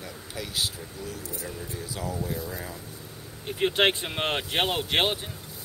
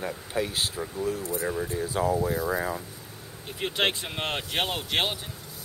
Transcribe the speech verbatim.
that paste or glue, whatever it is, all the way around. If you'll take some uh, Jello gelatin